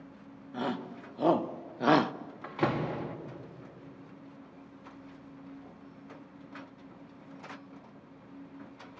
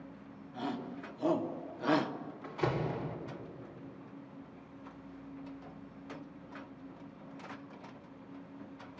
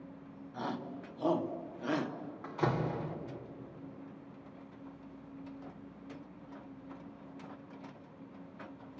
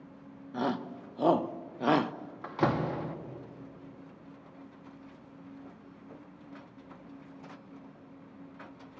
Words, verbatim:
(no speech)